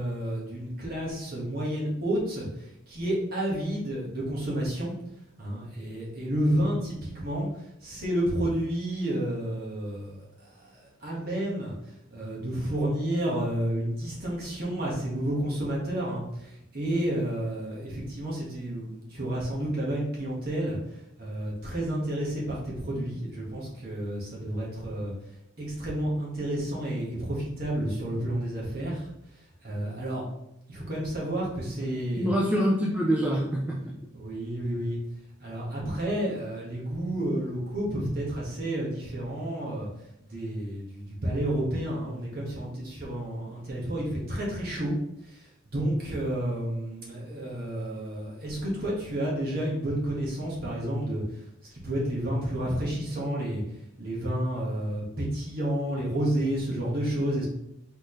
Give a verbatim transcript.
heu, d'une classe moyenne haute qui est avide de consommation, hein. Et, et le vin, typiquement, c'est le produit euh, à même euh, de fournir euh, une distinction à ces nouveaux consommateurs, hein. Et euh, effectivement, c'était, tu auras sans doute là-bas une clientèle euh, très intéressée par tes produits. Je pense que ça devrait être euh, extrêmement intéressant et, et profitable sur le plan des affaires. Euh, alors, il faut quand même savoir que c'est... Tu me rassures un petit peu déjà. Oui, oui, oui. Alors après, euh, les goûts euh, locaux peuvent être assez euh, différents euh, des, du, du palais européen, hein. On est comme sur, un, sur un, un territoire où il fait très très chaud. Donc, euh, euh, est-ce que toi, tu as déjà une bonne connaissance, par exemple, de ce qui peut être les vins plus rafraîchissants, les, les vins euh, pétillants, les rosés, ce genre de choses?